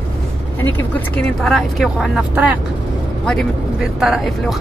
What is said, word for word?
يعني كيف قلت كاينين طرائف كيوقعوا لنا في الطريق، وهذه من الطرائف اللي